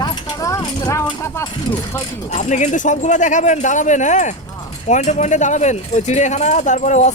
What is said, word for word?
আপনি কিন্তু সবগুলো দেখাবেন, দাঁড়াবেন, হ্যাঁ পয়েন্টে পয়েন্টে দাঁড়াবেন, ওই চিড়িয়াখানা তারপরে